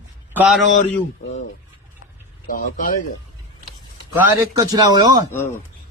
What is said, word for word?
car और you car एक कचरा हो